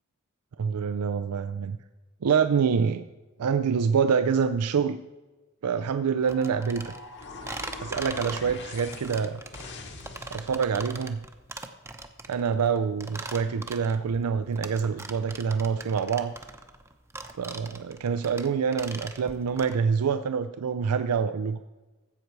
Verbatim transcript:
الحمد لله والله يا عم. والله يا ابني، عندي الاسبوع ده اجازه من الشغل، فالحمد لله ان انا قابلتك اسالك على شويه حاجات كده اتفرج عليهم. انا بقى واخواتي وكده كلنا واخدين اجازه الاسبوع ده كده هنقعد فيه مع بعض. فكانوا سالوني انا عن الافلام ان هم يجهزوها، فانا قلت لهم هرجع واقول لكم.